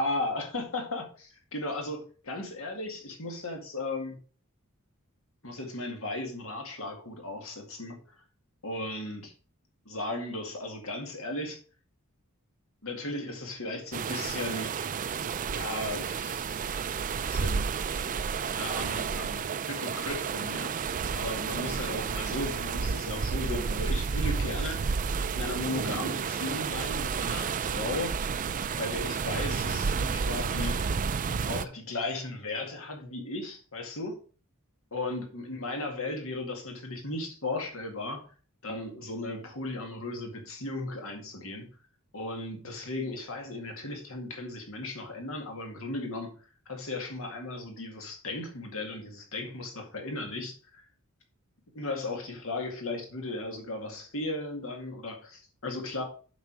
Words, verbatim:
Ah, genau, also ganz ehrlich, ich muss jetzt, ähm, muss jetzt meinen weisen Ratschlaghut aufsetzen und sagen, dass, also ganz ehrlich, natürlich ist es vielleicht so ein bisschen, äh, äh, Hypocrite von mir. Aber man muss halt auch mal so, man muss es auch schon so, ich würde gerne in einer monogamen Beziehung sein mit einer Frau, bei der ich weiß, dass sie auch die gleichen Werte hat wie ich, weißt du? Und in meiner Welt wäre das natürlich nicht vorstellbar, dann so eine polyamoröse Beziehung einzugehen. Und deswegen, ich weiß nicht, natürlich kann, können sich Menschen auch ändern, aber im Grunde genommen hat sie ja schon mal einmal so dieses Denkmodell und dieses Denkmuster verinnerlicht. Nur ist auch die Frage, vielleicht würde ja sogar was fehlen dann, oder, also klar,